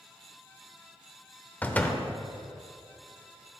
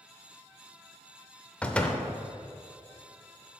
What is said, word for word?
(no speech)